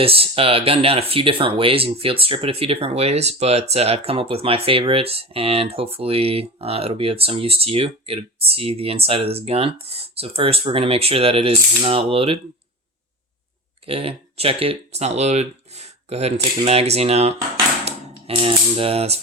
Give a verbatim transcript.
It's uh, gunned down a few different ways. You can field strip it a few different ways, but uh, I've come up with my favorite, and hopefully uh, it'll be of some use to you. Get to see the inside of this gun. So first, we're going to make sure that it is not loaded. Okay, check it. It's not loaded. Go ahead and take the magazine out, and uh,